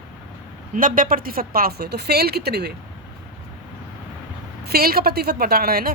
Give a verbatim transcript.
नब्बे प्रतिशत पास हुए, तो फेल कितने हुए? फेल का प्रतिशत बताना है ना,